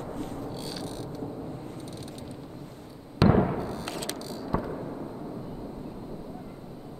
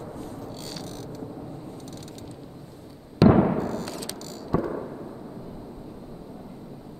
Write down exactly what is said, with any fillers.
(no speech)